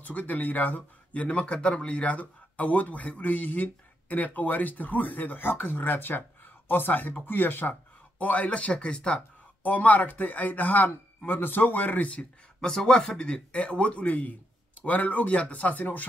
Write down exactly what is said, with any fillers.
sugidda la yiraahdo iyo nimanka darab la yiraahdo awood waxay u leeyihiin inay qawaarijta ruuxeeda xog ka raadshaan oo saaxiibo ku yeeshaan oo ay la sheekaystaan oo maaragtay ay dhahaan marna soo weeraraysiin bas waa fadhideen ee awood u leeyihiin waana la og yahay saasina